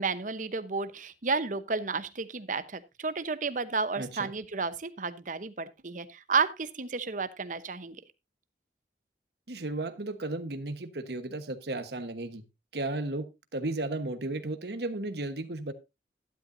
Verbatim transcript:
Manual leader board या local नाश्ते की बैठक, छोटे छोटे बदलाव और अच्छा। स्थानीय जुड़ाव से भागीदारी बढ़ती है। आप किस थीम से शुरुआत करना चाहेंगे? जी, शुरुआत में तो कदम गिनने की प्रतियोगिता सबसे आसान लगेगी। क्या लोग तभी ज़्यादा मोटिवेट होते हैं जब उन्हें जल्दी कुछ